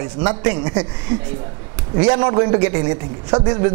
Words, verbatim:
is nothing. We are not going to get anything. So this